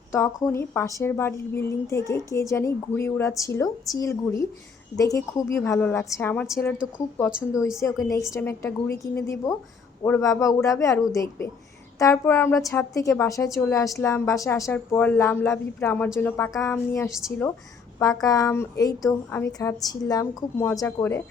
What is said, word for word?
তখনই পাশের বাড়ির বিল্ডিং থেকে কে জানি ঘুড়ি উড়াচ্ছিল, চিল ঘুড়ি। দেখে খুবই ভালো লাগছে, আমার ছেলের তো খুব পছন্দ হয়েছে। ওকে নেক্সট টাইম একটা ঘুড়ি কিনে দিব, ওর বাবা উড়াবে আর ও দেখবে। তারপর আমরা ছাদ থেকে বাসায় চলে আসলাম। বাসায় আসার পর লামলা পিঁপড়া আমার জন্য পাকা আম নিয়ে আসছিল। পাকা আম এই তো আমি খাচ্ছিলাম খুব মজা করে।